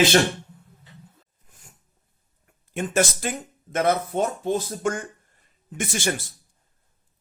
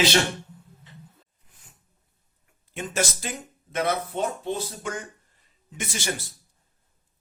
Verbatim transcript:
In testing, there are four possible decisions.